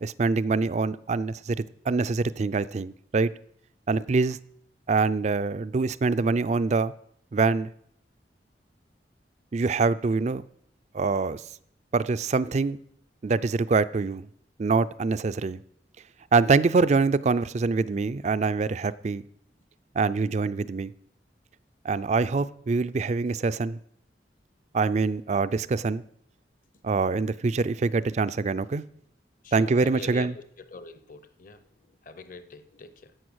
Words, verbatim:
spending money on unnecessary unnecessary thing, I think, right? And please, and uh, do spend the money on the when you have to, you know uh, s- purchase something that is required to you, not unnecessary. And thank you for joining the conversation with me, and I'm very happy and you joined with me. And I hope we will be having a session, I mean uh, discussion, uh, in the future if I get a chance again. Okay, thank you Sure. very much Really again. appreciate your input. Yeah. Have a great day. Take care.